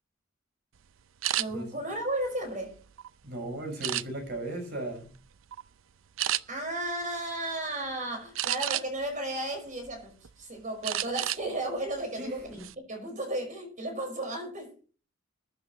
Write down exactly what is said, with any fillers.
No, Los- uno era bueno siempre. No, él se golpea la cabeza. Ah, claro, porque no me parecía eso y yo decía, pues, si Goku por toda la serie era bueno, me quedé como que, ¿qué puto de, qué le pasó antes?